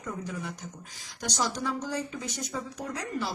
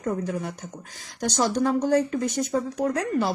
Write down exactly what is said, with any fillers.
রবীন্দ্রনাথ ঠাকুর। তার ছদ্মনামগুলো একটু বিশেষভাবে পড়বেন।